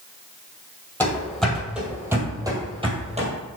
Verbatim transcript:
(no speech)